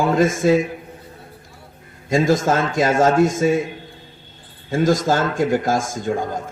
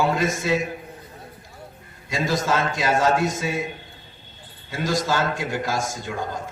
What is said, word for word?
कांग्रेस से, हिंदुस्तान की आज़ादी से, हिंदुस्तान के विकास से जुड़ा हुआ था।